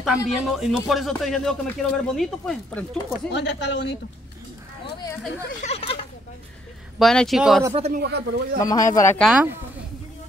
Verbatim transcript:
También, no, y no por eso estoy diciendo que me quiero ver bonito, pues, pero en chunco, así. ¿Dónde está lo bonito? Bueno, chicos, no, vamos a ver para acá.